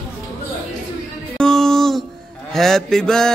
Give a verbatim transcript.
Happy birthday.